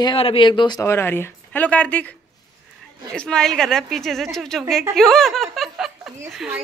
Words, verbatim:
है और अभी एक दोस्त और आ रही है। हेलो कार्तिक, स्माइल कर रहा है पीछे से छुप छुप के, क्यों?